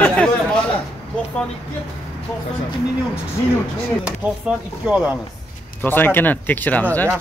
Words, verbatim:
to'qson ikki to'qson ikki minimum chiqishi. to'qson ikki olamiz. to'qson ikkini tekshiramiz.